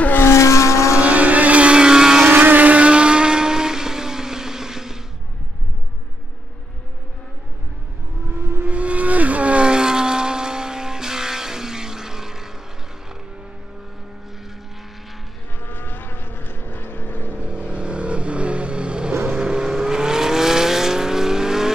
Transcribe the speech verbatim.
(no speech)